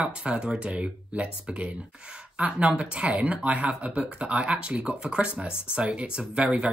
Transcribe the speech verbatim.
Without further ado, let's begin. At number ten, I have a book that I actually got for Christmas. So it's a very, very